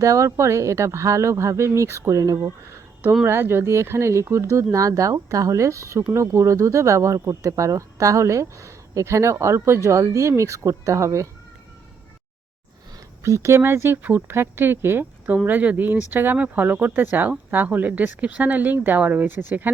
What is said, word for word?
দেওয়ার পরে এটা ভালোভাবে মিক্স করে নেব। তোমরা যদি এখানে লিকুইড দুধ না দাও তাহলে শুকনো গুঁড়ো দুধও ব্যবহার করতে পারো। তাহলে এখানে অল্প জল দিয়ে মিক্স করতে হবে। পিকে ম্যাজিক ফুড ফ্যাক্টরিকে তোমরা যদি ইনস্টাগ্রামে ফলো করতে চাও তাহলে ডেসক্রিপশানে লিঙ্ক দেওয়া রয়েছে, সেখানে